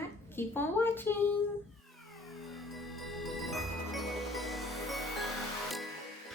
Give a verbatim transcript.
Keep on watching.